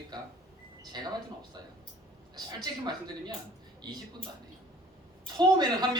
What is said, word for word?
그러니까 제가 볼 때는 없어요. 솔직히 말씀드리면 이십 분도 안 해요. 처음에는 한